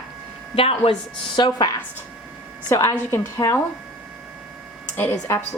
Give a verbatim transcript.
That was so fast. So as you can tell, it is absolutely